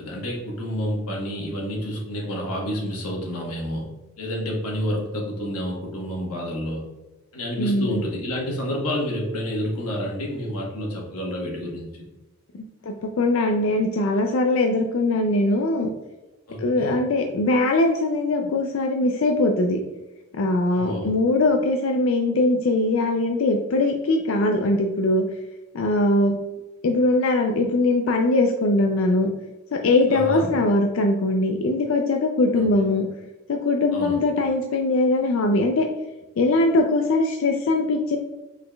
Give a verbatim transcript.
అంటే కుటుంబం, పని ఇవన్నీ చూసుకునేకి మన హాబీస్ మిస్ అవుతున్నామేమో! లేదంటే పని వర్క్ తగ్గుతుందేమో కుటుంబం బాధల్లో అని అనిపిస్తూ హ్మ్. ఉంటది. ఇలాంటి సందర్భాలు మీరెప్పుడైనా ఎదుర్కొన్నారా అండి? మీ మాటల్లో చెప్పగలరా వీటి గురించి? తప్పకుండా అండి. అండ్ చాలా సార్లు ఎదుర్కొన్నాను నేను. ఆహ్, ఓకే. అంటే బ్యాలెన్స్ అనేది ఒక్కోసారి మిస్ అయిపోతది. ఆహ్, ఓహో! మూడు ఒకేసారి మెయింటైన్ చెయ్యాలి అంటే ఎప్పటికి కాదు. అంటే ఇప్పుడు ఆహ్, ఇప్పుడు ఉన్నారన్ ఇప్పుడు నేను పని చేసుకుంటున్నాను. సో, ఎనిమిది ఆహా! అవర్స్ నా వర్క్ అనుకోండి. ఇంటికొచ్చాక ఓకే. కుటుంబము. సో, అవును. కుటుంబంతో టైమ్ స్పెండ్ చేయగానే హాబీ. అంటే ఎలా అంటే ఒక్కోసారి స్ట్రెస్ అనిపిచ్చి